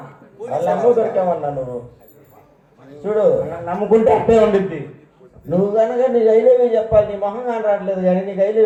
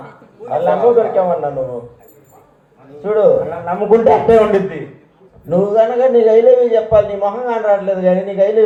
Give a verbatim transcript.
వాళ్ళందరూ దొరికామన్నా నువ్వు చూడు నమ్ముకుంటే అట్టే ఉండిద్ది. నువ్వు కనుక నీకు ఐలేవి చెప్పాలి, నీ మొహం కాని రావట్లేదు కానీ నీకు ఐలేవి